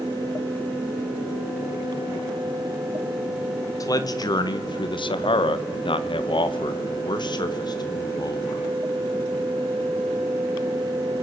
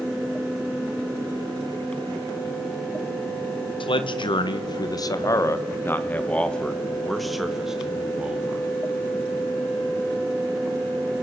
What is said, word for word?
Sledge journey through the Sahara would not have offered a worse surface to move over.